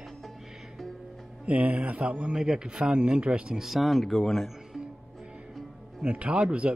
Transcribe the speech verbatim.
And I thought, well, maybe I could find an interesting sign to go in it. Now Todd was up